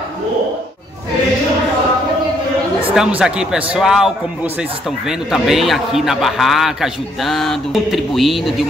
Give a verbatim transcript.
Estamos aqui, pessoal, como vocês estão vendo também aqui na barraca, ajudando, contribuindo de uma